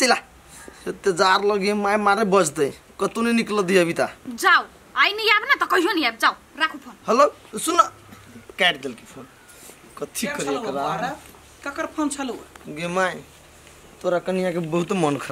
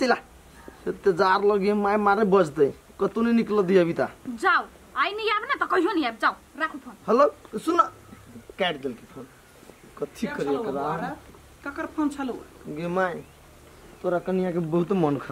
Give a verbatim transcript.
तिला ते जार लगे माय मारे बजते कतु नहीं निकल दिया अभी ता जाओ आई नहीं आब ना तो कहियो नहीं आब जाओ राखो फोन हेलो सुन काट देल की फोन कथि करे एकरा ककर फोन छलो गे माय तोरा कनिया के बहुत मन